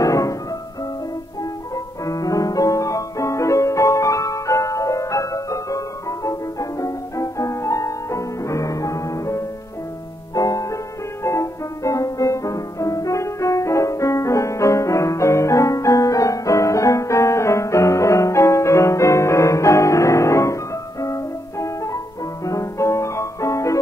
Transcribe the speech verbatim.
(no speech)